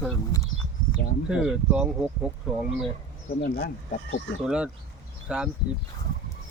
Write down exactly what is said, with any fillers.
ชื่อสองหกหกสองเมตรก็นั่นนะตัดครบตัวละสามสิบ